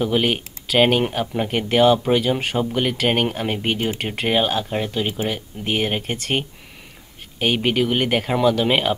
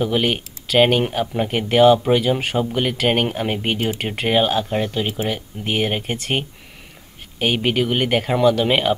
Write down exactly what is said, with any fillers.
কতগুলি ট্রেনিং আপনাকে দেওয়া প্রয়োজন সবগুলি ট্রেনিং আমি ভিডিও টিউটোরিয়াল আকারে তৈরি করে দিয়ে রেখেছি। এই ভিডিওগুলি দেখার মাধ্যমে